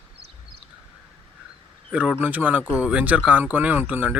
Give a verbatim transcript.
ఈ రోడ్ నుంచి మనకు వెంచర్ కానుకొని ఉంటుందండి.